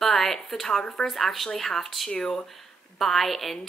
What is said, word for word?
but photographers actually have to buy into